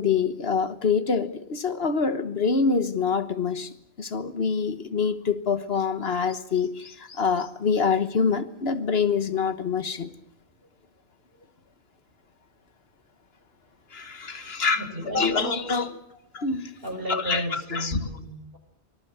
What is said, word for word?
the uh, creativity. So our brain is not a machine. So we need to perform as the uh, we are human. The brain is not a machine. Even you know, I would like to add some